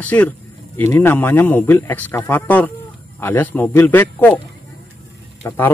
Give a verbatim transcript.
pasir. Ini namanya mobil ekskavator alias mobil beko. Kita taruh